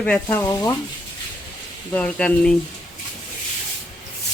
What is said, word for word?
ব্যথা বাবা, দরকার নেই।